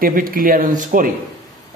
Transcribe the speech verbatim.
Debit clearance করি।